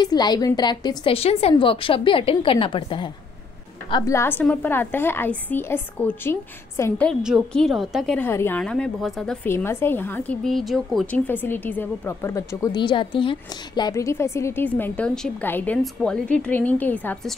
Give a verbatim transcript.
Live interactive sessions and workshop भी attend करना पड़ता है। अब लास्ट नंबर पर आता है आई सी एस कोचिंग सेंटर, जो कि रोहतक और हरियाणा में बहुत ज़्यादा फेमस है। यहाँ की भी जो कोचिंग फैसिलिटीज़ है वो प्रॉपर बच्चों को दी जाती हैं। Library facilities, mentorship, guidance, quality training के हिसाब से